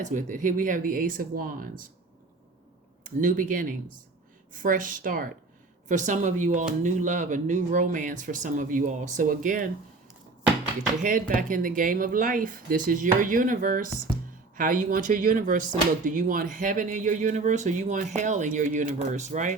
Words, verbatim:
with it. Here we have the Ace of Wands. New beginnings, fresh start. For some of you all, new love, a new romance for some of you all. So again, get your head back in the game of life. This is your universe. How you want your universe to look. Do you want heaven in your universe or you want hell in your universe, right?